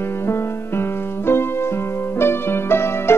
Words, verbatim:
(no speech)